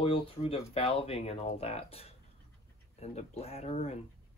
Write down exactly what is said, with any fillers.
oil through the valving and all that, and the bladder, and